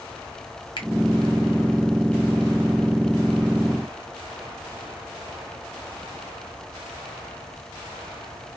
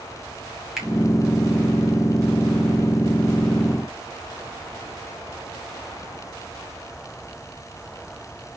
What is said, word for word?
(no speech)